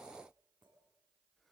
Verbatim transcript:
(no speech)